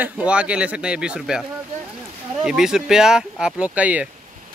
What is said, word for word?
वो आके ले सकते हैं। ये बीस रुपया, ये बीस रुपया आप लोग का ही है।